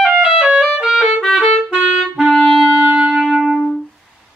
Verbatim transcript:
(no speech)